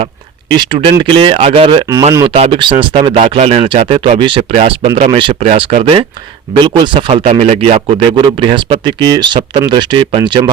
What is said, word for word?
Student के लिए अगर मन मुताबिक संस्था में दाखिला लेना चाहते हैं तो अभी से प्रयास पंद्रह मई से प्रयास कर दें, बिल्कुल सफलता मिलेगी आपको। देवगुरु बृहस्पति की सप्तम दृष्टि पंचम